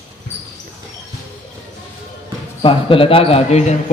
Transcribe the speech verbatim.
Pass to Lataga, jersey